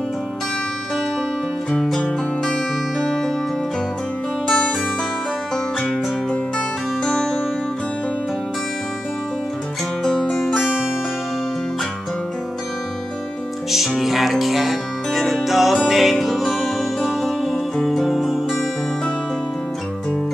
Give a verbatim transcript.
She had a cat and a dog named Blue.